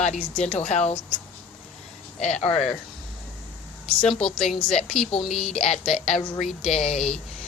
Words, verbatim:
body's dental health are simple things that people need at the everyday